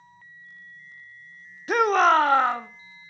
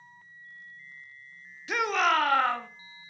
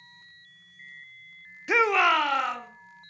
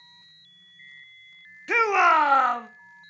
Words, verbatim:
Two of